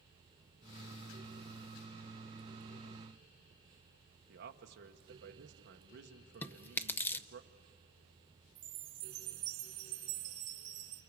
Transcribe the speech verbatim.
The officers had by this time risen from their knees and brought...